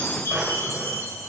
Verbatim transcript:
(no speech)